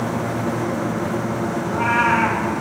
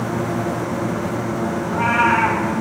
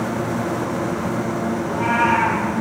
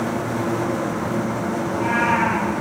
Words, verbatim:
(no speech)